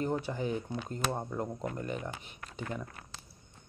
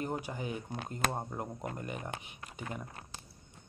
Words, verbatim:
हो चाहे एक मुखी हो, आप लोगों को मिलेगा, ठीक है ना।